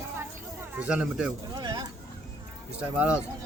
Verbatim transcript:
ဒီစမ်းလည်းမတည့်ဘူးဒီဆိုင်မှာတော့